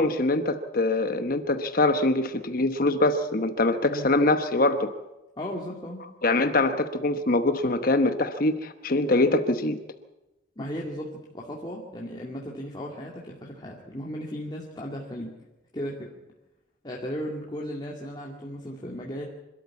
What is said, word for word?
مش ان انت ت... ان انت تشتغل عشان تجيب تجيب فلوس بس، ما انت محتاج سلام نفسي برضه. اه بالظبط اه. يعني انت محتاج تكون في- موجود في مكان مرتاح فيه عشان انتاجيتك تزيد. ما هي بالظبط بتبقى خطوة، يعني اما انت تيجي في اول حياتك يا في اخر حياتك. المهم ان في ناس بتعدي على الخليج كده كده. يعني تقريبا كل الناس اللي انا عرفتهم مثلا في مجال